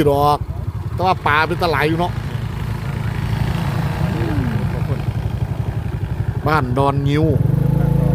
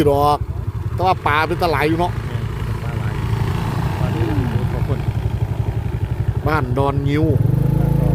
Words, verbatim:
ดอกแต่ว่าปลาเป็นตะไลอยู่เนาะบ้านดอนงิ้ว